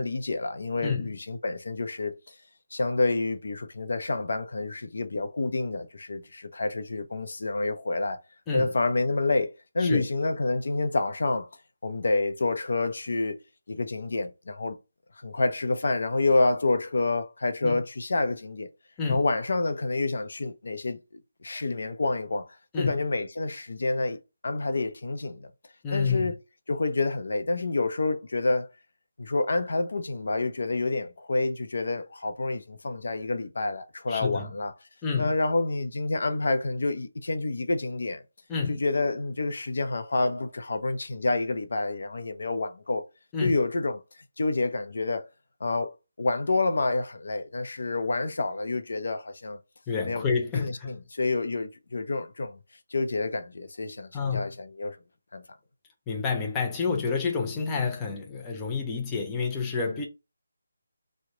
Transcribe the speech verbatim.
理解了，因为嗯。旅行本身就是相对于比如说平时在上班，可能就是一个比较固定的，就是只是开车去公司，然后又回来，那嗯。反而没那么累。但旅是。行呢，可能今天早上我们得坐车去一个景点，然后很快吃个饭，然后又要坐车开车嗯。去下一个景点，然后嗯。晚上呢，可能又想去哪些市里面逛一逛，就感觉嗯。每天的时间呢，安排得也挺紧的，但嗯。是就会觉得很累。但是有时候觉得，你说安排得不紧吧，又觉得有点亏，就觉得好不容易已经放假一个礼拜了，出来是的，玩了，那嗯。然后你今天安排可能就一一天就一个景点，就嗯。觉得你这个时间好像花不值好不容易请假一个礼拜，然后也没有玩够，就嗯。有这种纠结感，觉得，呃，玩多了嘛又很累，但是玩少了又觉得好像有没有点亏。尽兴，所以有有有这种这种纠结的感觉，所以想请教一嗯。下你有什么看法？明白明白，其实我觉得这种心态很，呃，容易理解，因为就是毕